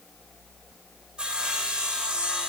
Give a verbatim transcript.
(no speech)